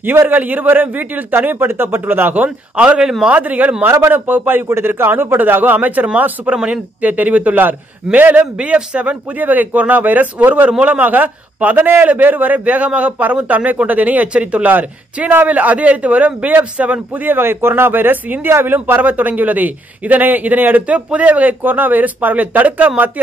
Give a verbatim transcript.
இவர்கள் இருவரும் வீட்டில் தனிமைப்படுத்தப்பட்டுள்ளதாகவும் அவர்களின் மாதிரிகள் மரபணு பகுப்பாய்வு கூட்டத்திற்கு அனுப்பப்பட்டதாகவும் அமைச்சர் மா சுப்பிரமணியன் தெரிவித்துள்ளார். மேலும் பி எஃப் செவன் புதிய வகை கொரோனா வைரஸ் ஒருவர் மூலமாக பதினேழு பேர் வரை வேகமாக பரவும் தன்மை கொண்டது என எச்சரித்துள்ளார். சீனாவில் அதிகரித்து வரும் பி எஃப் செவன் புதிய வகை கொரோனா வைரஸ் இந்தியாவிலும் பரவ தொடங்கியுள்ளது. இதனை இதனை அடுத்து புதிய வகை கொரோனா வைரஸ் பரவலை தடுக்க மத்திய